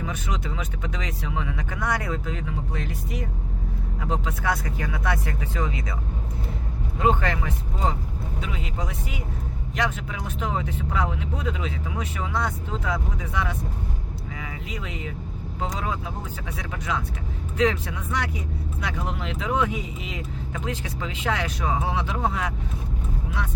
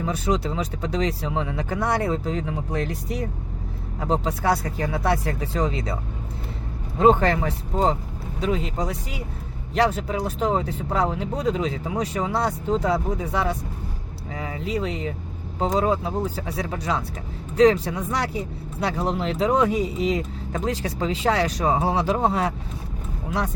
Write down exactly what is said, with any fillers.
Маршрути ви можете подивитися у мене на каналі, у відповідному плейлісті або в підказках і анотаціях до цього відео. Рухаємось по другій полосі. Я вже перелаштовуватись управо не буду, друзі, тому що у нас тут буде зараз е, лівий поворот на вулицю Азербайджанська. Дивимося на знаки, знак головної дороги, і табличка сповіщає, що головна дорога у нас